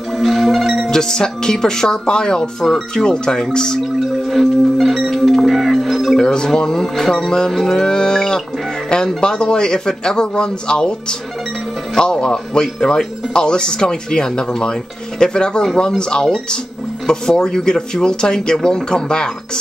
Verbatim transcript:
Just keep a sharp eye out for fuel tanks. There's one coming. Uh, and by the way, if it ever runs out... Oh, uh, wait, right? Oh, this is coming to the end, never mind. If it ever runs out before you get a fuel tank, it won't come back.